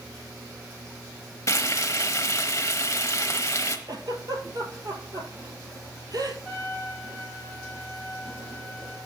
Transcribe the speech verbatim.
(no speech)